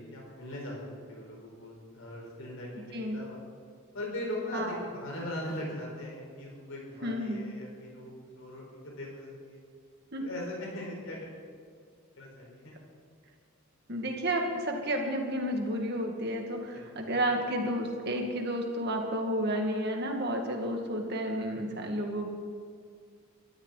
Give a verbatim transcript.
की आप मिलने जा सकते हो लोगों को अ, स्क्रीन टाइम देने के जी। अलावा। पर कई लोग ना देखिए हाँ। बहाने बनाने लग जाते हैं कि उनको एक हुँ, बीमारी है हुँ। या कहीं लोगों को कुछ और दिक्कतें हो सकती है। तो ऐसे में क्या कहना चाहेंगे आप? देखिए, आप सबकी अपनी-अपनी मजबूरी होती है, तो बिल्कुल। अगर आपके दोस्त एक ही दोस्त तो आपका होगा नहीं, है ना? बहुत से दोस्त होते हैं इंसान लोगों